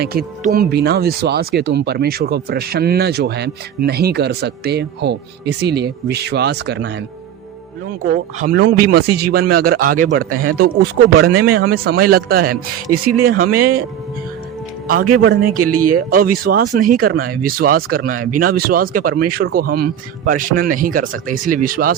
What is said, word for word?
कि तुम बिना विश्वास के तुम परमेश्वर को प्रसन्न जो है नहीं कर सकते हो, इसीलिए विश्वास करना है। हम लोगों को हम लोग भी मसीह जीवन में अगर आगे बढ़ते हैं तो उसको बढ़ने में हमें समय लगता है, इसीलिए हमें आगे बढ़ने के लिए अविश्वास नहीं करना है, विश्वास करना है। बिना विश्वास के परमेश्वर को हम प्रसन्न नहीं कर सकते, इसलिए विश्वास